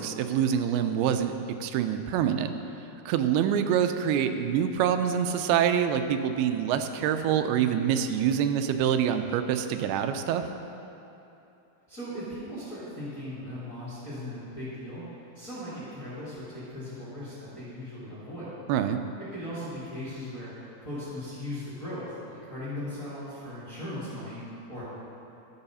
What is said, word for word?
if losing a limb wasn't extremely permanent. Could limb regrowth create new problems in society, like people being less careful or even misusing this ability on purpose to get out of stuff? So, if people start thinking limb loss isn't a big deal, some might get careless or take physical risks that they usually avoid. Right. There could also be cases where folks misuse the growth, like hurting themselves for insurance money or